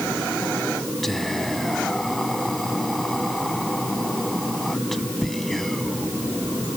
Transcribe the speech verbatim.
Dare to be you.